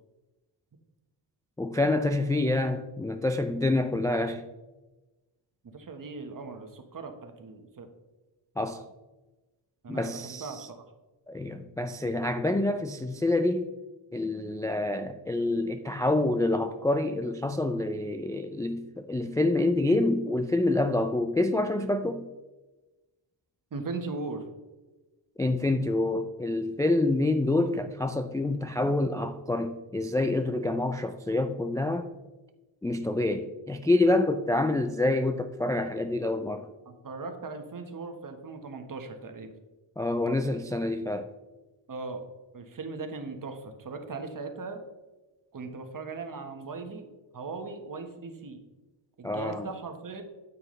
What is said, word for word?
وكفايه نتاشا فيه، يعني نتاشا الدنيا كلها يا اخي. ناتاشا دي القمر السكرة بتاعت الفرقة. حصل. أنا بحبها بس بصراحة. أيوة. بس عجباني بقى في السلسله دي ال- ال- التحول العبقري اللي حصل ل- لفيلم اند جيم والفيلم اللي قبله على طول، اسمه عشان مش فاكره. انفنتي وور. انفينيتي وور. الفيلمين دول كان حصل فيهم تحول عبقري، ازاي قدروا يجمعوا الشخصيات كلها. مش طبيعي. احكي لي بقى كنت عامل ازاي وانت بتتفرج على الحاجات دي لأول مرة. اتفرجت على انفنتي وور في ألفين وتمنتاشر تقريبا. اه هو نزل السنة دي فعلا. اه، الفيلم ده كان تحفة، اتفرجت عليه ساعتها. كنت بتفرج عليه من على موبايلي هواوي واي ثري سي. الجهاز ده اه حرفيا